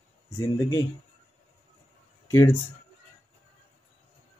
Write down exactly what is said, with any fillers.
जिंदगी, किड्स,